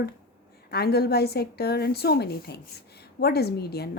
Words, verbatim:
angle bisector, and so many things. What is median?